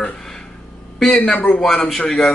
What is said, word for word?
Being number one, I'm sure you guys